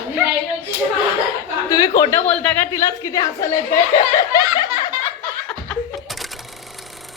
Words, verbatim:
तुम्ही खोटं बोलता का? तिलाच किती हसायला येते.